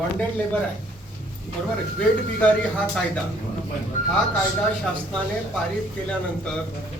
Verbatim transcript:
Bonded labour आहे, बरोबर आहे. वेठ बिगारी हा कायदा हा कायदा शासनाने पारित केल्यानंतर